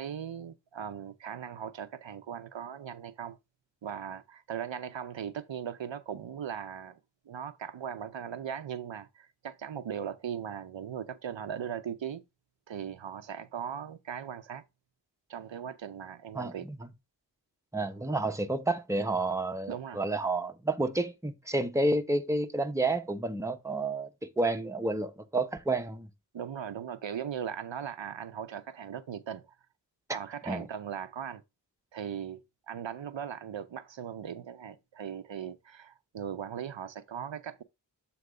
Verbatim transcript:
Cái, ờm, khả năng hỗ trợ khách hàng của anh có nhanh hay không? Và thật ra nhanh hay không thì tất nhiên đôi khi nó cũng là nó cảm quan bản thân anh đánh giá, nhưng mà chắc chắn một điều là khi mà những người cấp trên họ đã đưa ra tiêu chí thì họ sẽ có cái quan sát trong cái quá trình mà em làm Ờ, việc. à, đúng là họ sẽ có cách để họ Đúng rồi. gọi là họ double check xem cái cái cái cái đánh giá của mình nó có trực quan quên lộn nó có khách quan không. Đúng rồi, đúng rồi, kiểu giống như là anh nói là à, anh hỗ trợ khách hàng rất nhiệt tình, ờ, khách hàng À, cần là có anh, thì anh đánh lúc đó là anh được maximum điểm chẳng hạn, thì thì người quản lý họ sẽ có cái cách